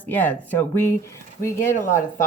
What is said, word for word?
yeah, so we, we get a lot of thought